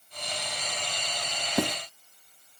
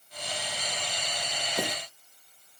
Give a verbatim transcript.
(no speech)